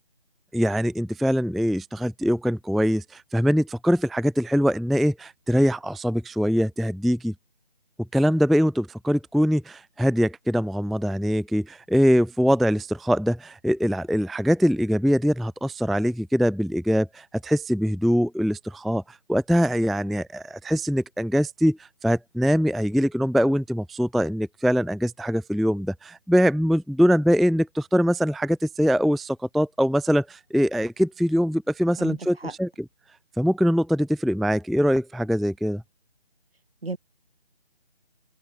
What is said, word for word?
يعني أنتِ فعلًا آآ اشتغلتِ إيه وكان كويس، فاهماني؟ تفكّري في الحاجات الحلوة إنها إيه، تريّح أعصابِك شوية، تهدّيكِ. والكلام ده بإيه وأنتِ بتفكّري تكوني هادية كده، مغمضة عينيكِ، آآ في وضع الاسترخاء ده، آآ الع الحاجات الإيجابية ديًّا هتأثّر عليكِ كده بالإيجاب، هتحسّي بهدوء، الاسترخاء، وقتها يعني هتحسّي إنِّك أنجزتِ، فهتنامي هييجي لِك نوم بقى وأنتِ مبسوطة إنِّك فعلًا أنجزتِ حاجة في اليوم ده، ب م دونًا بقى إيه، إنِّك تختاري مثلًا الحاجات السيئة أو السقطات أو مثلًا آآ أكيد في اليوم بيبقى في مثلًا عندك شوية حق. مشاكل، فممكن النقطة دي تفرق معاكِ، إيه رأيِك في حاجة زي كده؟ جم